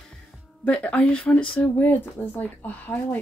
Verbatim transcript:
But I just find it so weird that there's like a highlight